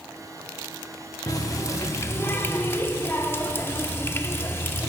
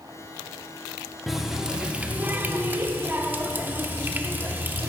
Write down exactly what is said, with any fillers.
(no speech)